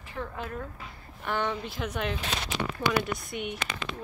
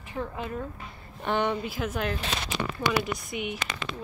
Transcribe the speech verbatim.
her udder um, because I wanted to see